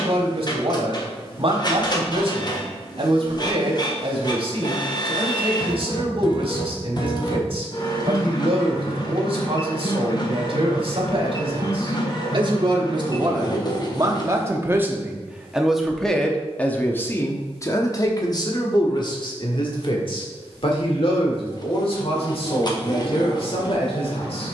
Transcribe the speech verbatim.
Promoted Mister Wanda, much in prison, and was prepared, as we have seen, to undertake considerable risks in his defense, but he loathed with all his heart and soul the idea of supper at his house. As regarded Mister Wanda, Monk liked him personally, and was prepared, as we have seen, to undertake considerable risks in his defense, but he loathed with all his heart and soul the idea of supper at his house.